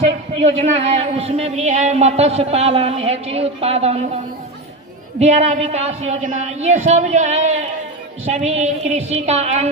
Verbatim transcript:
योजना है, उसमें भी है मत्स्य पालन, हैचरी उत्पादन, दियारा विकास योजना, ये सब जो है सभी कृषि का अंग